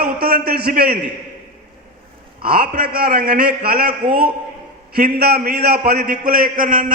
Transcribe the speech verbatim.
ఉత్తదని తెలిసిపోయింది. ఆ ప్రకారంగానే కళకు కింద మీద పది దిక్కుల ఎక్కడన్నా